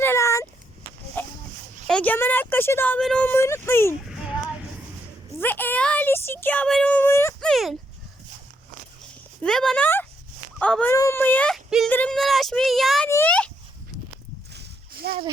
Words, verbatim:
Ne lan? E Egemen Akkaş'a da abone olmayı unutmayın. Ve E-Ailesi iki abone olmayı unutmayın. Ve bana abone olmayı, bildirimleri açmayı yani...